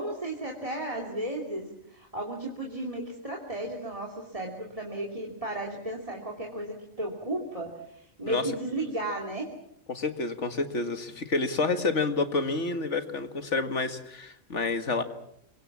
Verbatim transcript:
não sei se até, às vezes, algum tipo de meio que estratégia do nosso cérebro para meio que parar de pensar em qualquer coisa que preocupa, meio Nossa, que desligar, né? Com certeza, com certeza. Você fica ali só recebendo dopamina e vai ficando com o cérebro mais, mais relaxado.